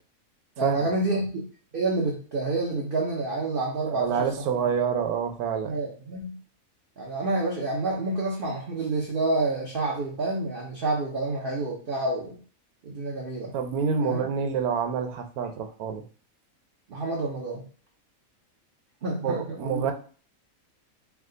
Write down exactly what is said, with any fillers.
فالحاجات دي هي اللي بت هي اللي بتجنن العيال اللي عندها اربعتاشر العيال سنة. الصغيرة، اه فعلا. يعني انا يا باشا يعني ممكن اسمع محمود الليثي ده شعبي، فاهم؟ يعني شعبي وكلامه حلو وبتاع و- والدنيا جميلة. طب مين فاهم؟ المغني اللي لو عمل حفلة هتروحها له؟ محمد رمضان. م- مغني